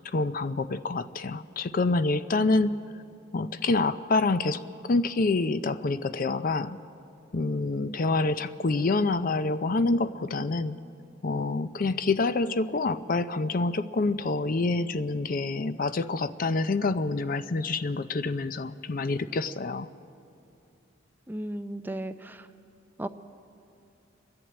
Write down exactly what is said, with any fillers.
좋은 방법일 것 같아요. 지금은 일단은 어 특히나 아빠랑 계속 끊기다 보니까 대화가 음 대화를 자꾸 이어나가려고 하는 것보다는 어 그냥 기다려 주고 아빠의 감정을 쪼끔 더 이해해 주는 게 맞을 것 같다는 생각을 오늘 말씀해 주시는 거 들으면서 좀 많이 느꼈어요. 음 네. 어